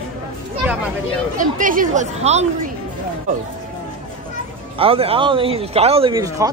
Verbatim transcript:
You got my video. Them fishes was hungry. Oh. I don't think I don't think he just I don't think he just caught